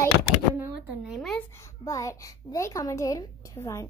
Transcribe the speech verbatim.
Like, I don't know what the name is, but they commented to find